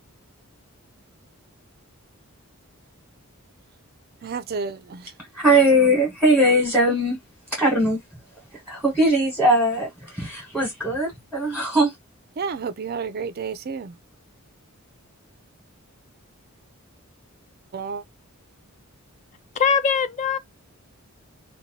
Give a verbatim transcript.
I have to... Hi, hey guys, um, I don't know. Hope your days, uh, was good. I don't know. Yeah, I hope you had a great day too. Kevin, no!